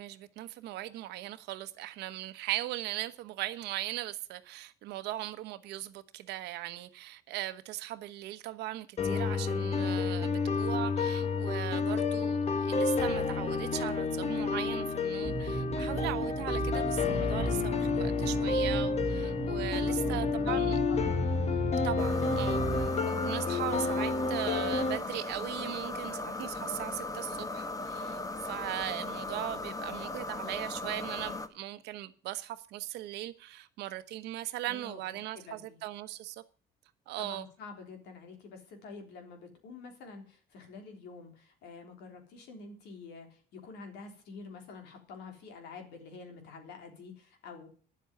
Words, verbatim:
مش بتنام في مواعيد معيّنة خالص، إحنا بنحاول ننام في مواعيد معيّنة، بس الموضوع عمره ما بيضبط كده يعني. آآ بتصحى بالليل طبعًا كتير عشان آه، بتجوع، وبرضه لسه ما اتعودتش على نظام معيّن في النوم. باحاول أعوّدها على كده، بس الموضوع لسه واخد وقت شوية، و ولسه طبعًا طبعًا آه، وبنصحى ساعات آه، بدري أوي، ممكن ساعات نصحى الساعة ستة ص. فالموضوع بيبقى مُجهِد عليّا شوية، إن أنا ممكن باصحى في نُص الليل مرّتين مثلًا، أيوه وبعدين أصحى متخيلة ستة ونص. طبعًا آه. صعب جدًا عليكِ، بس طيب لمّا بتقوم مثلًا في خلال اليوم، آآ ما جرّبتيش إن أنتِ يكون عندها سرير مثلًا حاطة لها فيه ألعاب اللي هي المتعلقة دي، أو